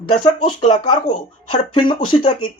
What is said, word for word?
दर्शक उस कलाकार को हर फिल्म में उसी तरह की